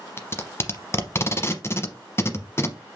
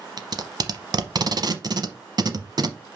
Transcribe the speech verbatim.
(no speech)